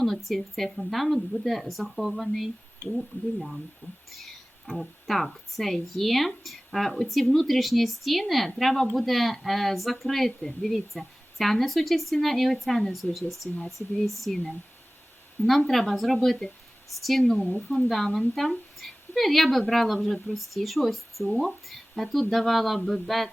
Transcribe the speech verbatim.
цей фундамент буде захований у ділянку. Так, це є. Оці внутрішні стіни треба буде закрити. Дивіться, ця несуча стіна і оця несуча стіна, ці дві стіни. Нам треба зробити стіну фундамента. Я би брала вже простішу, ось цю. Тут давала би